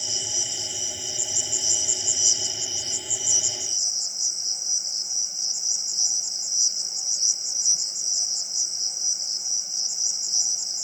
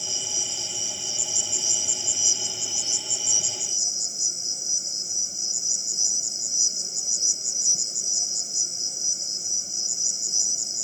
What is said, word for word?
(no speech)